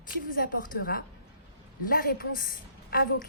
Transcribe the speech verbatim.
qui vous apportera la réponse à vos questions.